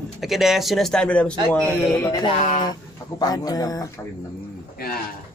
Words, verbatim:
Oke deh, sini stand udah semua. Oke, dadah. Aku panggung ada empat kali enam. Ya.